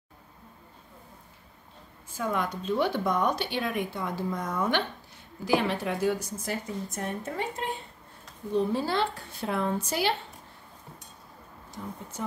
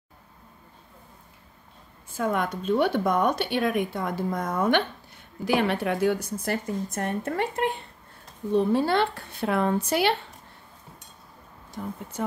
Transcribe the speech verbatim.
Salāta ļoti balti, ir arī tāda melna, diametrā divdesmit septiņi centimetri, Luminark, Francija. Tā pēc